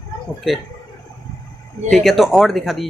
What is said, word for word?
Okay ठीक है, तो और दिखा दीजिए।